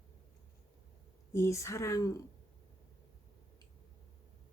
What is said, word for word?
이 사랑